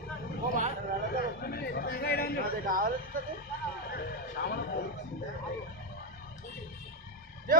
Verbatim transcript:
కావాలి